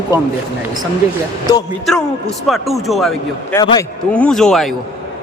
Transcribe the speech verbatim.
કોમ દેખને આવી સમજે ગયા. તો મિત્રો હું પુષ્પા ટુ જોવા આવી ગયો. એ ભાઈ તું હું જોવા આવ્યો?